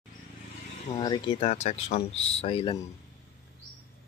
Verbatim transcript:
Mari kita cek sound silent.